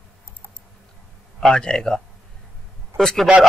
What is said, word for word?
आ जाएगा। उसके बाद